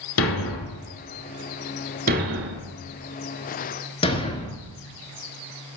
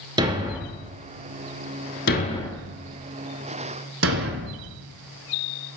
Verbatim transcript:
(no speech)